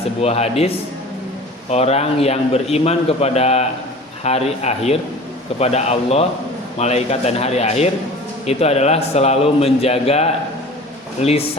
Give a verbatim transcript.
Sebuah hadis, orang yang beriman kepada hari akhir, kepada Allah, malaikat dan hari akhir, itu adalah selalu menjaga lisan